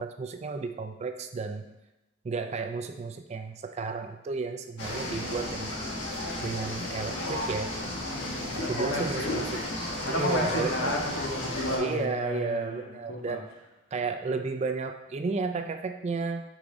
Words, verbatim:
Pas musiknya lebih kompleks dan nggak kayak musik-musik yang sekarang itu yang semuanya dibuat dengan, dengan elektrik ya. Kebetulan sih musik-musik iya iya benar, dan kayak lebih banyak ini ya efek-efeknya.